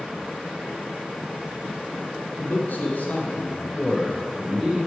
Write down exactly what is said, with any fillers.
Looks of something or me.